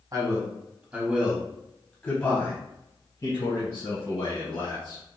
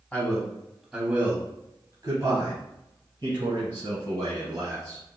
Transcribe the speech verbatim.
I will. I will. Good-bye." He tore himself away at last.